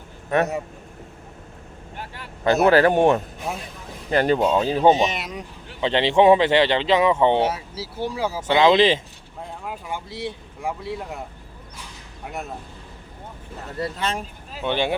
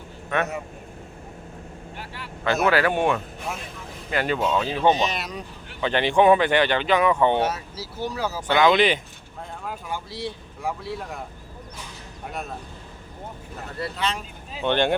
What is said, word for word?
ฮะไปทุกวันไหนน้ำมูอ่ะแม่นอยู่บ่อนี่คมบ่ออกจากนี่คมเขาไปใส่ออกจากย่องเขาเขานี่คมแล้วครับสระบุรีไปมาสระบุรีสระบุรีแล้วก็อันนั้นแหละเดินทางโอ้ยัง